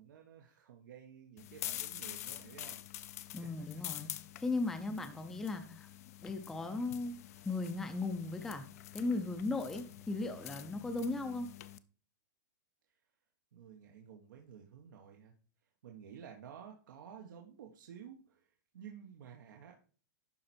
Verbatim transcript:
nó, nó gây những cái phản ứng nhiều nữa, hiểu không? Ừ, đúng rồi. Thế nhưng mà nhá, bạn có nghĩ là đây có người ngại ngùng với cả cái người hướng nội ấy, thì liệu là nó có giống nhau không? Người ngại ngùng với người hướng nội hả? Mình nghĩ là nó có giống một xíu, nhưng mà